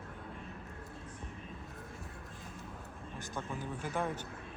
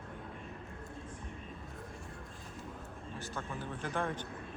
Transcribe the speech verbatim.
Ось так вони виглядають.